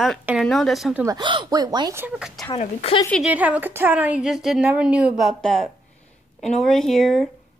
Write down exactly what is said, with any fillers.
Um, and I know that's something like, wait, why did you have a katana? Because she did have a katana, you just did never knew about that. And over here,